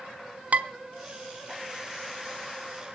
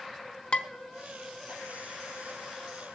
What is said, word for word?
(no speech)